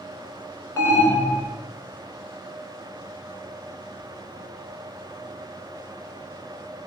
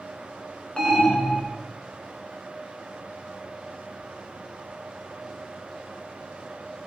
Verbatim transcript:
(no speech)